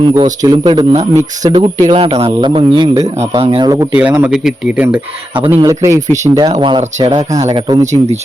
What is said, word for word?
കോസ്റ്റിലും പെടുന്ന മിക്സ്ഡ് കുട്ടികളാണ്, നല്ല ഭംഗിയുണ്ട്. അപ്പോൾ അങ്ങനെയുള്ള കുട്ടികളെ നമുക്ക് കിട്ടിയിട്ടുണ്ട്. അപ്പോൾ നിങ്ങൾ ക്രേഫിഷിൻ്റെ വളർച്ചയുടെ കാലഘട്ടം ഒന്ന് ചിന്തിച്ചു